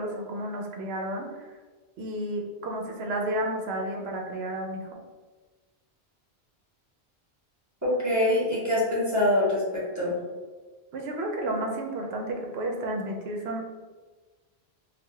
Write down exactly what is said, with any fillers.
o cómo nos criaron y como si se las diéramos a alguien para criar a un hijo. Ok, ¿y qué has pensado al respecto? Pues yo creo que lo más importante que puedes transmitir son